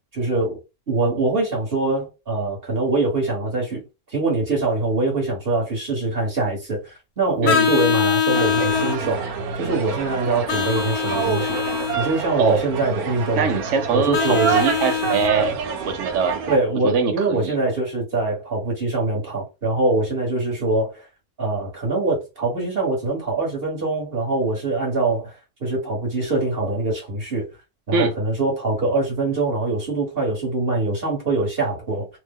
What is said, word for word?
就是我我会想说，呃，可能我也会想要再去听过你的介绍以后，我也会想说要去试试看下一次。那我作为马拉松的这个新手，就是我现在要准备一些什么东西？你就像我哦，现在的运动，那你先从我就是跑步机开始呗，我觉得，对，我觉得我，因为我现你可以。在就是在跑步机上面跑，然后我现在就是说，呃，可能我跑步机上我只能跑二十分钟，然后我是按照就是跑步机设定好的那个程序，然后嗯，可能说跑个二十分钟，然后有速度快，有速度慢，有上坡有下坡，